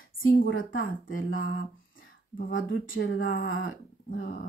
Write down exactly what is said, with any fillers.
singurătate, la, vă va duce la uh,